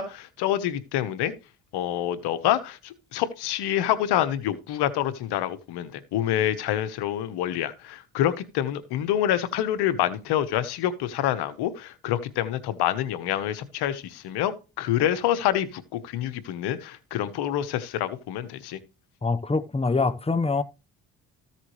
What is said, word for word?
적어지기 때문에 어, 너가 수- 섭취하고자 하는 욕구가 떨어진다라고 보면 돼. 몸의 자연스러운 원리야. 그렇기 때문에 운동을 해서 칼로리를 많이 태워줘야 식욕도 살아나고 그렇기 때문에 더 많은 영양을 섭취할 수 있으며 그래서 살이 붙고 근육이 붙는 그런 프로세스라고 보면 되지. 아, 그렇구나. 야, 그러면